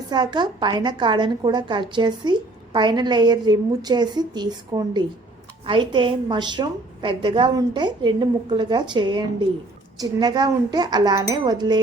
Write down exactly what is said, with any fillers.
చేశాక పైన కాడను కూడా కట్ చేసి పైన లేయర్ రిమూవ్ చేసి తీసుకోండి. అయితే మష్రూమ్ పెద్దగా ఉంటే రెండు ముక్కలుగా చేయండి, చిన్నగా ఉంటే అలానే వదిలే